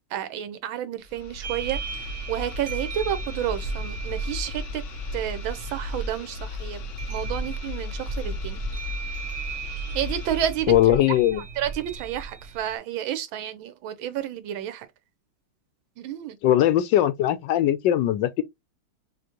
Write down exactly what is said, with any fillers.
آآ يعني أعلى من الفهم شوية وهكذا، هي بتبقى قدرات، فما فيش حتّة ده الصح وده مش صح، هي موضوع نسبي من شخص للتاني. هي دي الطريقة دي بتريّحني والله والطريقة دي بتريّحك، فهي قشطة يعني whatever اللي بيريّحك. والله بُصّي، هو أنتِ معاكِ حق إن أنتِ لمّا تذاكري